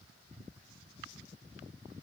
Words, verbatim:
(no speech)